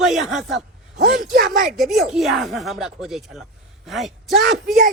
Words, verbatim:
यहाँ सब हम क्या मार देबियो किया हमरा खोजे छला हाय चाह पिए